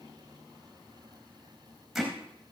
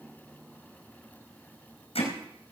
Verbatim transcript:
(no speech)